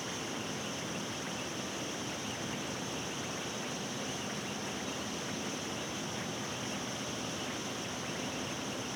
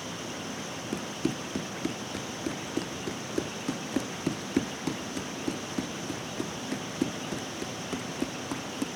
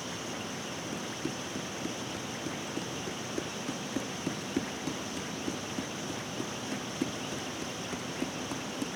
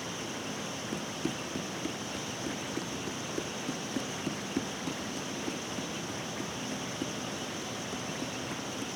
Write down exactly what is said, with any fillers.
(no speech)